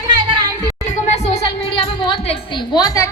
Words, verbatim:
इधर आंटी को मैं सोशल मीडिया पे बहुत देखती हूँ, बहुत